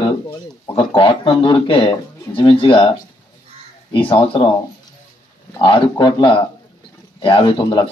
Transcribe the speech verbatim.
ఒక కాటన్ దూరికే ఇంచుమించుగా ఈ సంవత్సరం ఆరు కోట్ల యాభై తొమ్మిది లక్షల